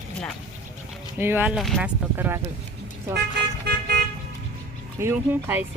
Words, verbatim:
ના વિવાલો નાસ્તો કરવા જો વિવું શું ખાય છે